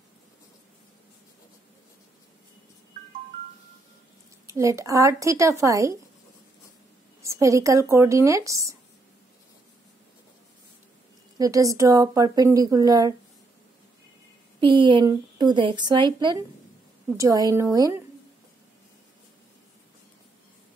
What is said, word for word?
Let r theta phi spherical coordinates. Let us draw perpendicular P N to the xy plane. Join O N.